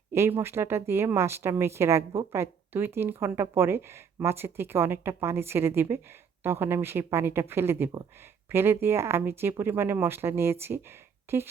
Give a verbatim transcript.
এই মশলাটা দিয়ে মাছটা মেখে রাখবো। প্রায় দুই তিন ঘন্টা পরে মাছের থেকে অনেকটা পানি ছেড়ে দিবে, তখন আমি সেই পানিটা ফেলে দেব। ফেলে দিয়ে আমি যে পরিমাণে মশলা নিয়েছি ঠিক